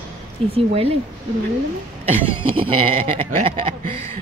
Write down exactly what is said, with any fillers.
Y si huele, ¿huele?